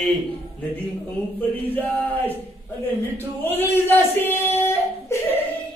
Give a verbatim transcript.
નદીમાં પડી જાય અને મીઠું ઓગળી જશે.